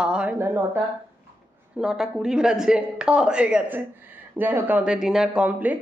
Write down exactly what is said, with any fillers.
খাওয়া হয় না, নটা নটা কুড়ি বাজে, খাওয়া হয়ে গেছে। যাই হোক, আমাদের ডিনার কমপ্লিট।